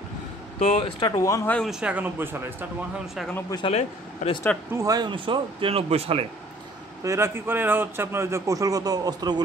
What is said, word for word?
তো start one হয় উনিশশো একানব্বই সালে, স্টার্ট ওয়ান হয় উনিশশো একানব্বই সালে, আর স্টার্ট টু হয় উনিশশো তিরানব্বই সালে। তো এরা কী করে, এরা হচ্ছে আপনার যে কৌশলগত অস্ত্রগুলো